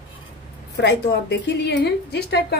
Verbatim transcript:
Fry तो आप देख ही लिए हैं। जिस टाइप का